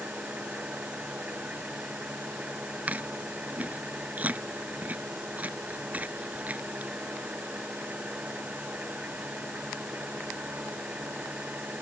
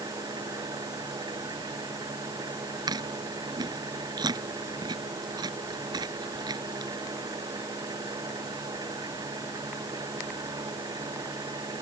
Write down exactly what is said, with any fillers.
(no speech)